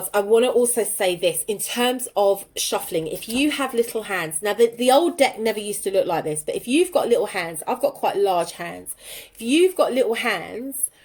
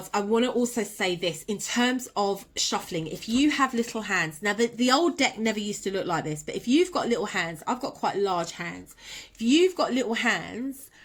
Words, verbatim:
I want to also say this in terms of shuffling. If you have little hands, now the, the old deck never used to look like this, but if you've got little hands, I've got quite large hands. If you've got little hands,